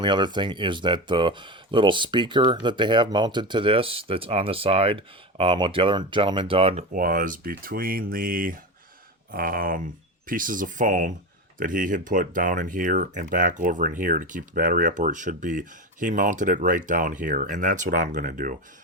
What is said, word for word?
The other thing is that the little speaker that they have mounted to this, that's on the side, um, what the other gentleman did was between the um, pieces of foam that he had put down in here and back over in here to keep the battery up where it should be, he mounted it right down here, and that's what I'm going to do.